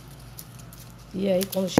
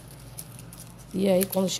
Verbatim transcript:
E aí, quando